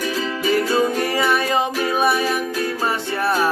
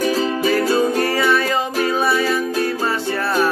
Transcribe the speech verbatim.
lindungi ayo milah yang di masyarakat.